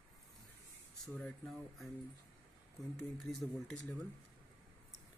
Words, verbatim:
So right now I'm going to increase the voltage level.